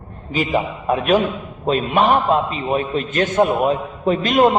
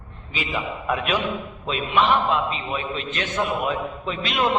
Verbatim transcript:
ગીતા. અર્જુન, કોઈ મહાપાપી હોય, કોઈ જેસલ હોય, કોઈ બિલ્વ